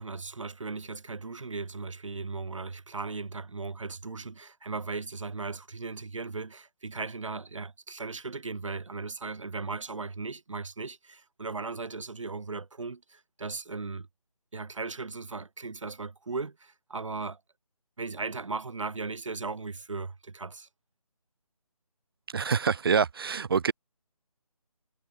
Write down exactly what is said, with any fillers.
Also, zum Beispiel, wenn ich jetzt kalt duschen gehe, zum Beispiel jeden Morgen oder ich plane jeden Tag morgen kalt zu duschen, einfach weil ich das, sage ich mal, als Routine integrieren will. Wie kann ich denn da, ja, kleine Schritte gehen? Weil am Ende des Tages entweder mache ich's oder mache ich nicht mache ich's nicht. Und auf der anderen Seite ist natürlich auch irgendwo der Punkt, dass, ähm, ja, kleine Schritte sind zwar klingt zwar erst cool, aber wenn ich's einen Tag mache und danach wieder nicht, der ist ja auch irgendwie für die Katz. Ja, okay.